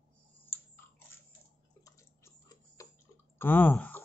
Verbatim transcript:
Hmm.